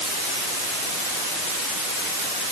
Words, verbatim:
(no speech)